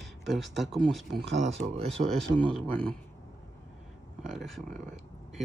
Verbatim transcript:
Pero está como esponjada, sobre eso, eso no es bueno. A ver, déjame ver.